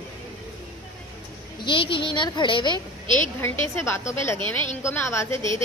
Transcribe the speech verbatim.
ये क्लीनर खड़े हुए एक घंटे से बातों पे लगे हुए, इनको मैं आवाजें दे दे